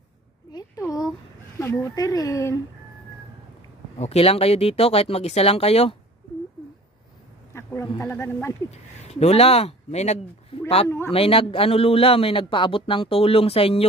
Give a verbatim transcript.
Ito, mabuti rin. Okay lang kayo dito kahit mag-isa lang kayo? Ako lang hmm. talaga naman. Lola, may nag pa, may nag ano Lola, may nagpaabot ng tulong sa inyo.